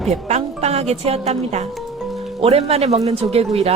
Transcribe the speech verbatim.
배 빵빵하게 채웠답니다. 오랜만에 먹는 조개구이라